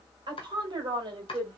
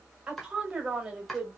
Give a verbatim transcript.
I pondered on it a good